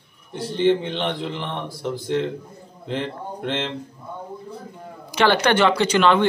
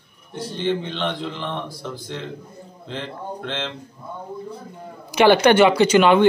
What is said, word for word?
इसलिए मिलना जुलना सबसे प्रेम। क्या लगता है जो आपके चुनावी